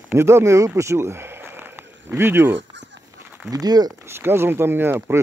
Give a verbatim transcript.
Недавно я выпустил видео, где, скажем, там у меня происходит